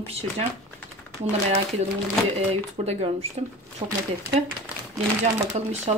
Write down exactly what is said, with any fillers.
pişireceğim. Bunu da merak ediyordum. Bunu bir e, YouTube'da görmüştüm. Çok net etti. Deneyeceğim bakalım inşallah.